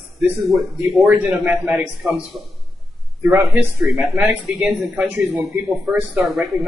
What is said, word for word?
This is what the origin of mathematics comes from. Throughout history, mathematics begins in countries when people first start recognizing